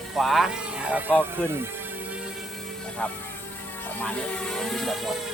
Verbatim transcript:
ขวาแล้วก็ขึ้นนะครับประมาณนี้ดึงแบบหมด